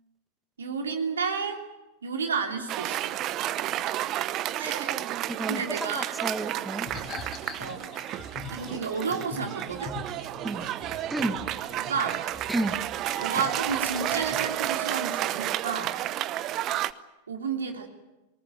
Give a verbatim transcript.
유리인데 유리가 아닐 수도 있어. 이건 똑같이 해볼까요? 이거 어려운 거 잘 모르겠어. 오 분 뒤에 다